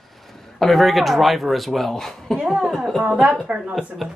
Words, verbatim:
I'm yeah. a very good driver as well. Yeah, well, that part not so much.